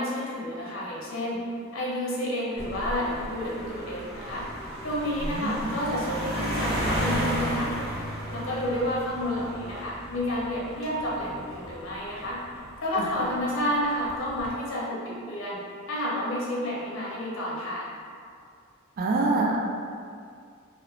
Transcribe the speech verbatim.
เชื่อถือนะคะอย่างเช่น ไอ ยู ซี เอ็น หรือว่า ดับเบิลยู ดับเบิลยู เอฟ นะคะตรงนี้นะคะก็จะช่วยให้แล้วก็ดูด้วยว่าข้อมูลเหล่านี้นะคะมีการเปรียบเทียบกับแหล่งอื่นหรือไม่นะคะเพราะว่าข่าวธรรมชาตินะคะก็มักที่จะถูกบิดเบือนถ้าหากว่าไม่ชี้แหล่งที่มาให้ดีก่อนค่ะอ่า